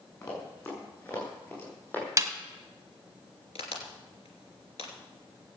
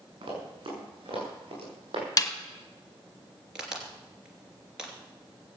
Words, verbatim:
(no speech)